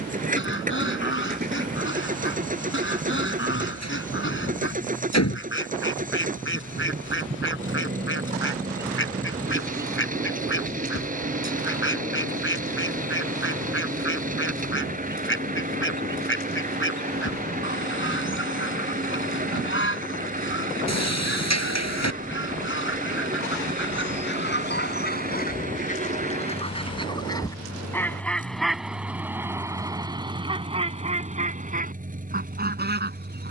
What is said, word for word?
(no speech)